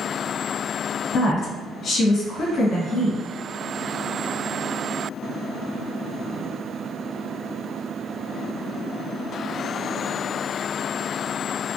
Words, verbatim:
But she was quicker than he.